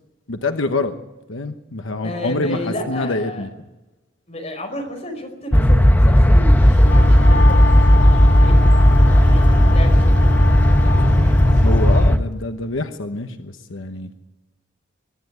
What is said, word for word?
بتأدي الغرض، فاهم؟ عم- آه عمري ما م- حسيت لا انها ضايقتني. آه م- عمرك مثلا شفت مثلا مسلسل فريندز؟ لعبة فريندز؟ هو اه ده ده, ده بيحصل ماشي، بس يعني